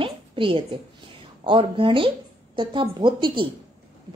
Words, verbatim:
પ્રિય છે. ઓર ગણિત તથા ભૌતિકી